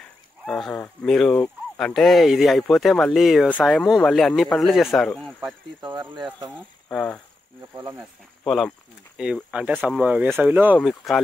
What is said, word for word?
మీరు అంటే ఇది అయిపోతే మళ్ళీ వ్యవసాయము మళ్ళీ అన్ని పనులు చేస్తారు? పత్తి తోటలు వేస్తాము, ఇంకా పొలం వేస్తాం. పొలం అంటే సమ్ వేసవిలో మీకు ఖాళీ